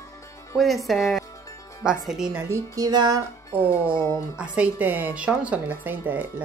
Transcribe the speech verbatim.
Puede ser vaselina líquida o aceite Johnson, el aceite, el